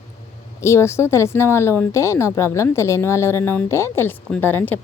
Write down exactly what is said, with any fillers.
ఈ వస్తువు తెలిసిన వాళ్ళు ఉంటే నో ప్రాబ్లం, తెలియని వాళ్ళు ఎవరైనా ఉంటే తెలుసుకుంటారని చెప్తారు.